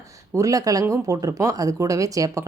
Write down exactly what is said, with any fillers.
உருளைக்கிழங்கும் போட்டிருப்போம், அது கூடவே சேப்ப